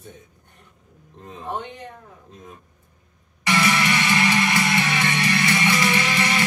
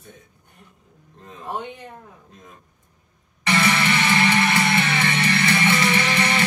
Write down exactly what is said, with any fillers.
it. Yeah. Oh yeah. Yeah.